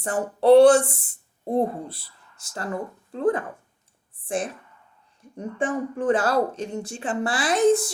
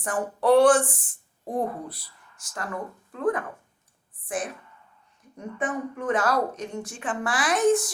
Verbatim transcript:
São os urros. Está no plural, certo? Então, plural, ele indica mais